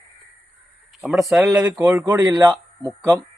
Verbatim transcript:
നമ്മുടെ സ്ഥലമുള്ളത് കോഴിക്കോട് ജില്ല മുക്കം